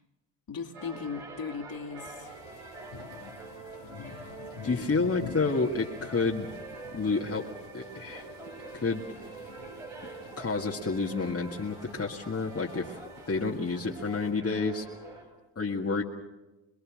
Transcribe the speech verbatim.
Just thinking thirty days. Do you feel like, though, it could lo- help, it could cause us to lose momentum with the customer? Like, if they don't use it for ninety days, are you worried